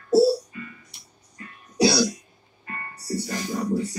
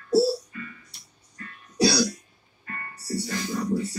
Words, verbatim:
Yeah. Six times I